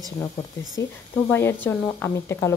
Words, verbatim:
পরিচ্ছন্ন করতেছি। তো ভাইয়ের জন্য আমি একটা কালো